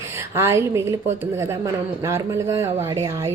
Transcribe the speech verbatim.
oil మిగిలిపోతుంది కదా, మనం నార్మల్గా వాడే ఆయిల్